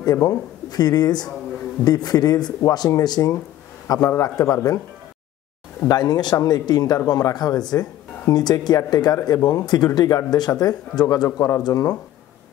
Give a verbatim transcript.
এবং fridge, deep fridge, washing machine আপনারা রাখতে পারবেন। ডাইনিংয়ের সামনে একটি ইন্টারকম রাখা হয়েছে, নিচে কেয়ারটেকার এবং সিকিউরিটি গার্ডদের সাথে যোগাযোগ করার জন্য।